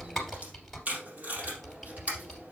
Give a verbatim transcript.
(no speech)